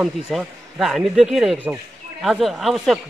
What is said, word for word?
कम्ती छ र हामी देखिरहेका छौँ। आज आवश्यक